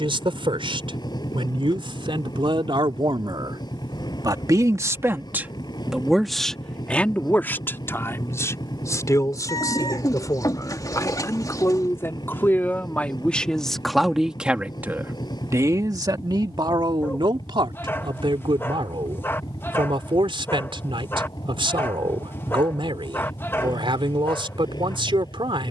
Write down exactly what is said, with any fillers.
is the first, when youth and blood are warmer, but being spent, the worse and worst times still succeed the former. I unclothe and clear my wishes' cloudy character, days that need borrow no part of their good morrow, from a forespent night of sorrow, go merry, or having lost but once your prime,